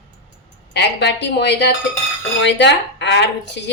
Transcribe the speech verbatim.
এক বাটি ময়দা ময়দা আর হচ্ছে যে